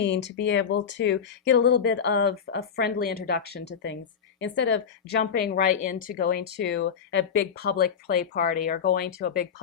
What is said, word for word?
to be able to get a little bit of a friendly introduction to things. Instead of jumping right into going to a big public play party or going to a big